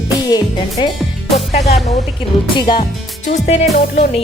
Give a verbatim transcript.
tea eight అంటే కొత్తగా, నోటికి రుచిగా, చూస్తేనే నోట్లో